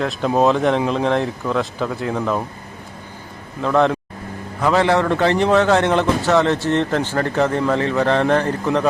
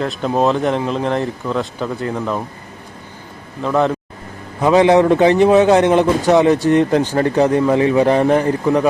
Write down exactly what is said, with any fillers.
ഇഷ്ടംപോലെ ജനങ്ങൾ ഇങ്ങനെ ഇരിക്കും, റെസ്റ്റൊക്കെ ചെയ്യുന്നുണ്ടാവും. ഇവിടെ ആരും അപ്പോൾ എല്ലാവരോടും കഴിഞ്ഞു പോയ കാര്യങ്ങളെക്കുറിച്ച് ആലോചിച്ച് ടെൻഷൻ അടിക്കാതെയും അല്ലെങ്കിൽ വരാൻ ഇരിക്കുന്ന